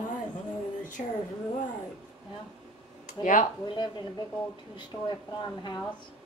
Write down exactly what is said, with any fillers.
nice and the chairs were right. Yeah. We, yeah. Lived, we lived in a big old two-story farmhouse.